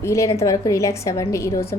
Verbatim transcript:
వీలైనంత వరకు రిలాక్స్ అవ్వండి. ఈరోజు